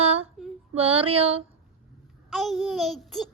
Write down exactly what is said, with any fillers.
വേറെയോ?